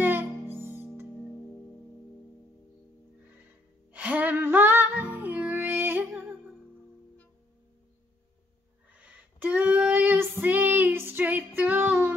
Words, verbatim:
Am I real? Do you see straight through